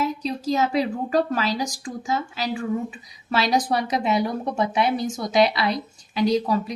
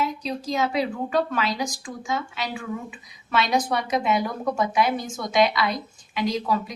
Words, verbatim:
क्योंकि यहाँ पे रूट ऑफ माइनस टू था एंड रूट माइनस वन का वैल्यू हमको पता है, मीन्स होता है आई, एंड ये कॉम्प्लीकेट